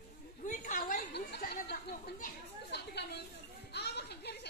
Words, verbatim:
Gue kawal gue sana bakal konten. Sabi kami, ah makakaris